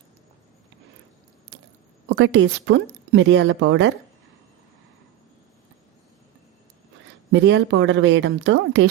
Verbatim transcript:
ఒక tea spoon మిరియాల powder. మిరియాల పౌడర్ వేయడంతో టేస్ట్